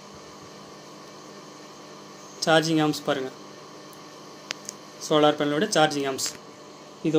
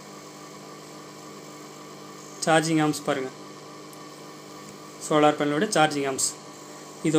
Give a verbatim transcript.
Charging arms பாருங்கள், solar பேனலோட charging arms. இது